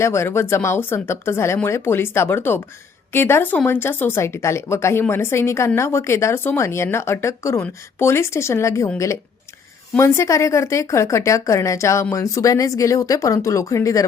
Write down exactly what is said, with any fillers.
रस्त्यावर व जमाव संतप्त झाल्यामुळे पोलीस ताबडतोब केदार सोमनच्या सोसायटीत आले व काही मनसैनिकांना व केदार सोमन यांना अटक करून पोलीस स्टेशनला घेऊन गेले। मनसे कार्यकर्ते खळखट्या करण्याच्या मनसुब्यानेच गेले होते, परंतु लोखंडी